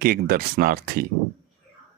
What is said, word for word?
कि एक दर्शनार्थी